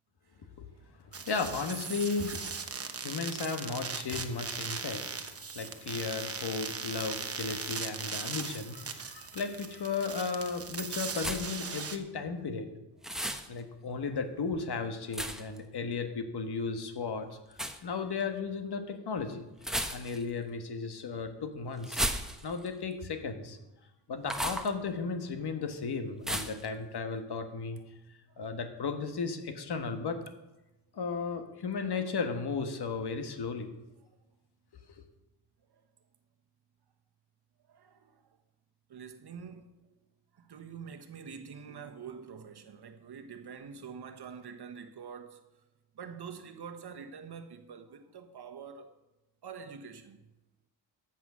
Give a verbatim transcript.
Yeah, honestly, humans have not changed much inside, like fear, hope, love, jealousy, and ambition, like which were uh, which were present in every time period. Like only the tools have changed, and earlier people used swords. Now they are using the technology, and earlier messages uh, took months. Now they take seconds. But the heart of the humans remain the same. And the time travel taught me uh, that progress is external, but uh, human nature moves uh, very slowly. Listening to you makes me rethink my whole profession. Like we depend so much on written records, but those records are written by people with the power or education.